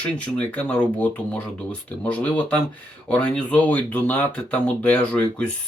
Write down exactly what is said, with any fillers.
шинчину, яка на роботу може довести. Можливо, там організовують донати, там одежу якусь